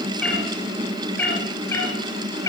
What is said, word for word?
(no speech)